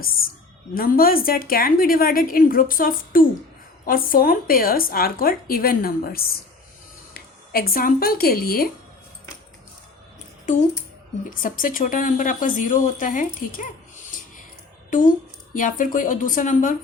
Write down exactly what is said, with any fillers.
Numbers that can be divided in groups of two or form pairs are called even numbers. Example के लिए to सबसे छोटा number आपका zero होता है, ठीक है. टू या फिर कोई और दूसरा नंबर